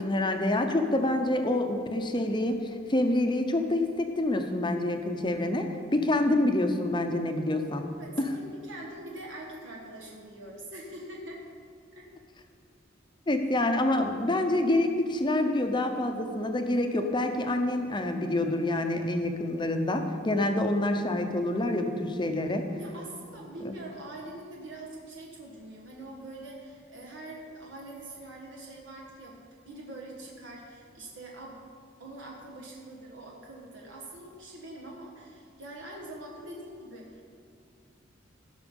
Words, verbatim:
herhâlde ya. Çok da bence o şeyliği, fevriliği çok da hissettirmiyorsun bence yakın çevrene. Bir kendin biliyorsun bence ne biliyorsan. Evet, sanırım bir kendim bir de erkek arkadaşım biliyoruz. Evet, yani ama bence gerekli kişiler biliyor. Daha fazlasına da gerek yok. Belki annen e, biliyordur yani en yakınlarından. Genelde onlar şahit olurlar ya bu tür şeylere. Ya aslında bilmiyorum, ailede de birazcık şey çocuğuyum. Hani o böyle e, her ailede sülalede şey vardır ya, biri böyle çıkar işte, "Ab, onun aklı başındadır, o akıllıdır." Aslında o kişi benim ama yani aynı zamanda dediğim gibi